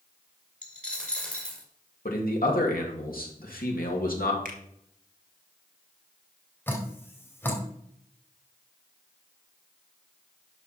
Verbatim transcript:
But in the other animals, the female was not.